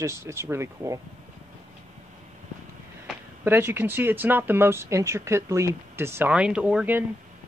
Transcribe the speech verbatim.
just, it's really cool. But as you can see, it's not the most intricately designed organ.